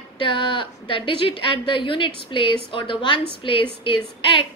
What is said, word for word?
uh, the digit at the units place or the ones place is x,